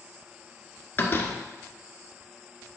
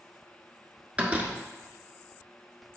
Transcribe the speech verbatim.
(no speech)